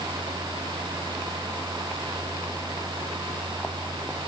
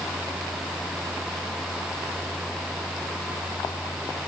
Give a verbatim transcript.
(no speech)